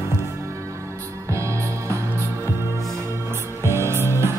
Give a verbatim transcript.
(no speech)